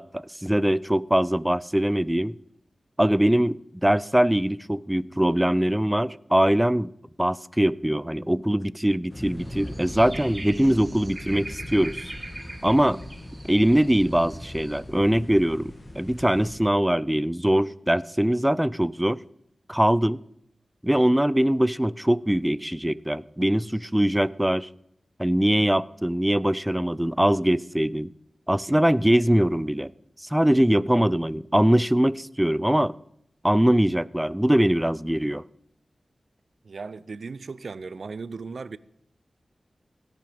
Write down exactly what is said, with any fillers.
size de çok fazla bahsedemediğim, aga benim derslerle ilgili çok büyük problemlerim var. Ailem baskı yapıyor. Hani okulu bitir, bitir, bitir. E zaten hepimiz okulu bitirmek istiyoruz. Ama elimde değil bazı şeyler. Örnek veriyorum. E, Bir tane sınav var diyelim. Zor. Derslerimiz zaten çok zor. Kaldım. Ve onlar benim başıma çok büyük ekşiyecekler. Beni suçlayacaklar. Hani niye yaptın, niye başaramadın, az gezseydin. Aslında ben gezmiyorum bile. Sadece yapamadım hani. Anlaşılmak istiyorum ama anlamayacaklar. Bu da beni biraz geriyor. Yani dediğini çok iyi anlıyorum. Aynı durumlar